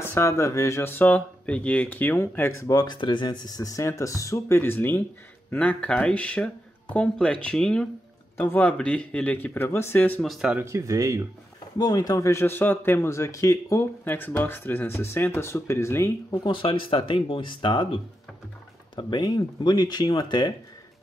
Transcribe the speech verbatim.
Moçada, veja só, peguei aqui um Xbox trezentos e sessenta Super Slim na caixa, completinho. Então vou abrir ele aqui para vocês, mostrar o que veio. Bom, então veja só, temos aqui o Xbox trezentos e sessenta Super Slim. O console está até em bom estado, tá bem bonitinho até.